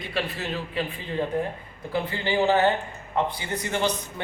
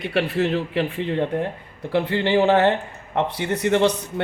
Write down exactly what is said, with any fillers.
कि कन्फ्यूज हो कन्फ्यूज हो जाते हैं। तो कन्फ्यूज नहीं होना है, आप सीधे सीधे बस